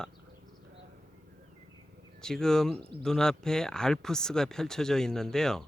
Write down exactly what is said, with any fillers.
지금 눈앞에 알프스가 펼쳐져 있는데요.